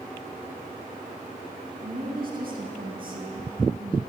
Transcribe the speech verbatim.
Maybe it's just a fantasy.